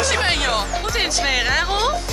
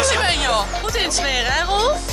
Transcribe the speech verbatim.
Zie ben je? Goed insmeren, hè, Roel?